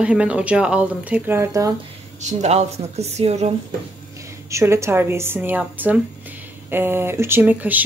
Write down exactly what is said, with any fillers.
Hemen ocağa aldım tekrardan. Şimdi altını kısıyorum. Şöyle terbiyesini yaptım. üç yemek kaşığı